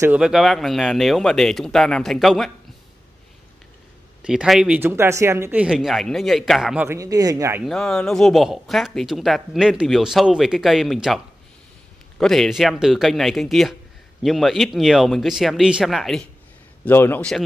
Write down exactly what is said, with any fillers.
sự với các bác rằng là nếu mà để chúng ta làm thành công ấy, thì thay vì chúng ta xem những cái hình ảnh nó nhạy cảm hoặc những cái hình ảnh nó nó vô bổ khác, thì chúng ta nên tìm hiểu sâu về cái cây mình trồng. Có thể xem từ kênh này kênh kia, nhưng mà ít nhiều mình cứ xem đi xem lại đi, rồi nó cũng sẽ